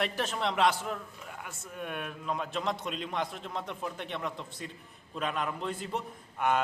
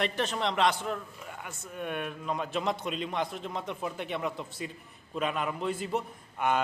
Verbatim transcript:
চারটার সময় আমরা আসর জমাত করিলিম। আসর জমাতের পর থেকে আমরা তফসির কোরআন আরম্ভ হয়ে যাব। আর